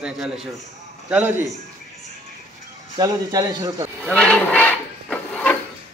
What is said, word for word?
चलो शुरू चलो जी चलो जी चलें शुरू करो चलो जी।